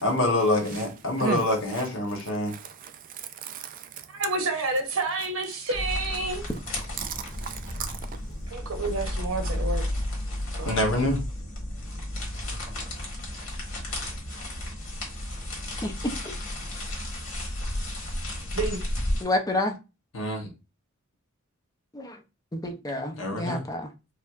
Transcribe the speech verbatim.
I'm gonna look like an I'm gonna look like an answering machine. I wish I had a time machine. You could we got some more at work. I never knew. You wipe it off? Mm. Big girl. Never yeah, knew.